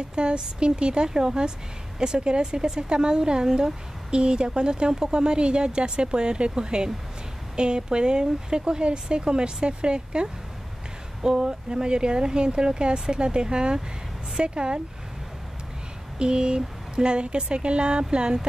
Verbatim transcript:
Estas pintitas rojas, eso quiere decir que se está madurando y ya cuando esté un poco amarilla ya se puede recoger. Eh, pueden recogerse y comerse fresca, o la mayoría de la gente lo que hace es las deja secar y la deja que seque en la planta.